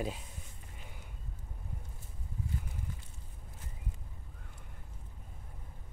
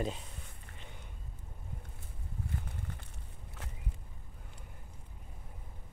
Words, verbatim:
deh.